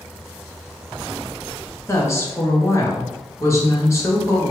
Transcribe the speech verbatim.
Thus, for a while, was none so bold.